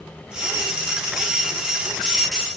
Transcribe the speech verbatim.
(no speech)